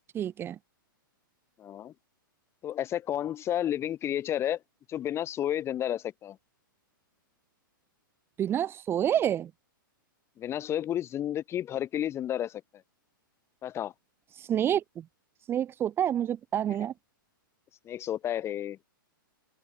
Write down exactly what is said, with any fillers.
ठीक है। हाँ। तो ऐसा कौन सा लिविंग क्रिएचर है जो बिना सोए जिंदा रह सकता है? बिना सोए? बिना सोए पूरी जिंदगी भर के लिए जिंदा रह सकता है। बताओ। स्नेक। स्नेक सोता है, मुझे पता नहीं यार। स्नेक सोता है रे।